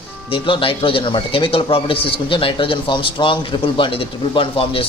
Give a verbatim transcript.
దీంట్లో నైట్రోజన్ అనమాట. Chemical properties తీసుకుంటే nitrogen form strong triple bond, ఇది ట్రిపుల్ బాండ్ ఫామ్ చేస్తుంది.